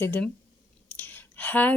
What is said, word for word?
dedim. Her